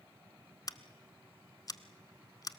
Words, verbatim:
(no speech)